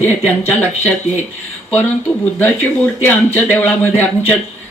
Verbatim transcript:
हे त्यांच्या लक्षात येईल. परंतु बुद्धाची मूर्ती आमच्या देवळामध्ये आमच्या